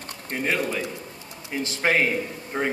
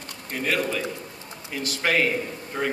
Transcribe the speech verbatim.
in Italy, in Spain during